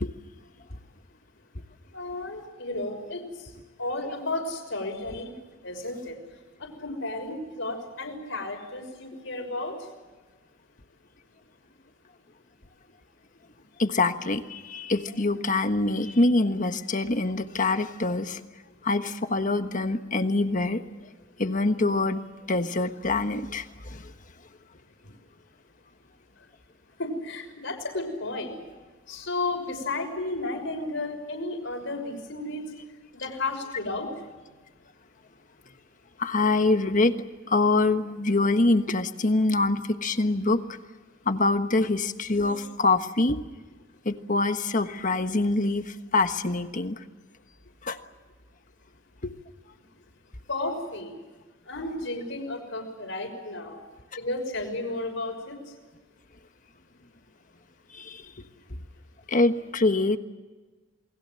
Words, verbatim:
Uh, you know, it's all about storytelling, isn't it? A compelling plot and characters you care about. Exactly. If you can make me invested in the characters, I'll follow them anywhere, even to a desert planet. That's a good point. So, beside the Nightingale, any other recent reads that have stood out? I read a really interesting nonfiction book about the history of coffee. It was surprisingly fascinating. Coffee. I'm drinking a cup right now. Can you tell me more about it? It traced